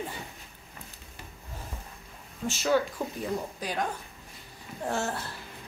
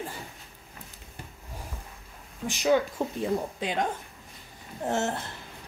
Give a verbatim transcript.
I'm sure it could be a lot better. Uh,